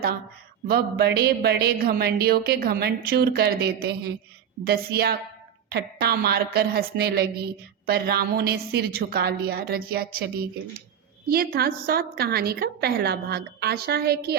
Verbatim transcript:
वह बड़े बड़े घमंडियों के घमंड चूर कर देते हैं। दसिया ठट्टा मारकर हंसने लगी, पर रामू ने सिर झुका लिया। रजिया चली गई। ये था सौत कहानी का पहला भाग। आशा है कि